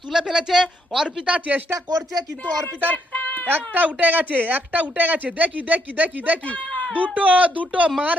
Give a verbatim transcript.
তুলে ফেলেছে। অর্পিতা চেষ্টা করছে কিন্তু অর্পিতার একটা উঠে গেছে, একটা উঠে গেছে। দেখি দেখি দেখি দেখি দুটো দুটো মার